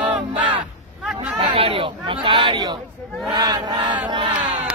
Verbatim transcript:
Bomba. Macario, Macario. Ra, ra, ra.